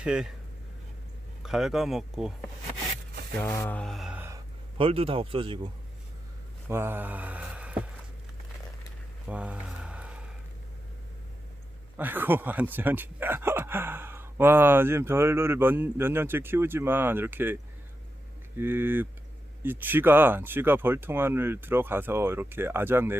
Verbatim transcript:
이렇게 갉아먹고, 야, 벌도 다 없어지고. 와, 와, 아이고 완전히 와, 지금 별로를 몇, 몇 년째 키우지만 이렇게 그 이 쥐가 쥐가 벌통 안을 들어가서 이렇게 아작 내고